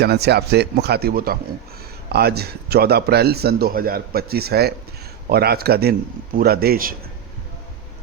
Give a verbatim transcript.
Channel से आपसे मुखातिब होता हूँ। आज चौदह अप्रैल सन दो हज़ार पच्चीस है और आज का दिन पूरा देश